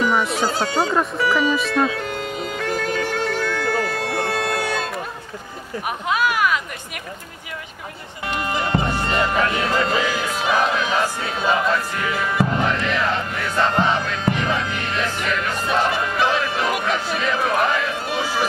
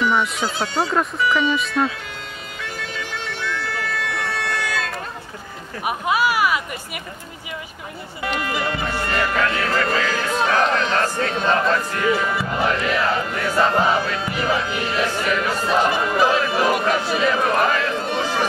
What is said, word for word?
Масса фотографов, конечно. Ага, то есть с некоторыми девочками же все равно. Зеркали мы были стары, нас не хлопотили. В голове одни забавы, пиво, пили, селью слава. Только у не бывает.